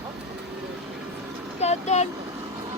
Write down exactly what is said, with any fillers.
Gel.